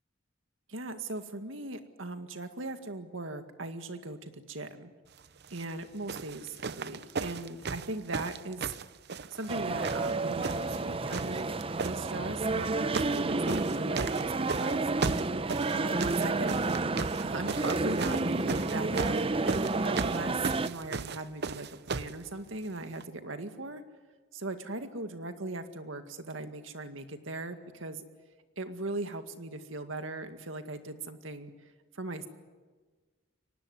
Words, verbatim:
Yeah, so for me, um, directly after work, I usually go to the gym, and most days of the week. And I think that is something that um, really helps me kind of de-stress because I usually do it sometimes. And once I get home, I'm probably not thinking back on it unless, you know, I had maybe like a plan or something and I had to get ready for. So I try to go directly after work so that I make sure I make it there because it really helps me to feel better and feel like I did something for myself